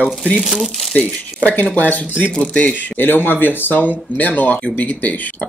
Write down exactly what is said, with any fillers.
É o Triplo Taste. Para quem não conhece o Triplo Taste, ele é uma versão menor que o Big Taste.